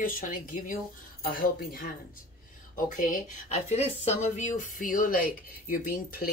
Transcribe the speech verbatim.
is trying to give you a helping hand. Okay, I feel like some of you feel like you're being played.